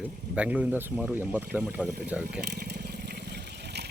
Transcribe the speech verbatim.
ಬೆಂಗಳೂರಿಂದ ಸುಮಾರು ಎಂಬತ್ತು ಕಿಲೋಮೀಟರ್ ಆಗುತ್ತೆ ಜಾಗಕ್ಕೆ.